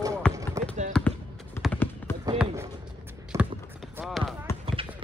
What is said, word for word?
Four. Hit that. Again. Five.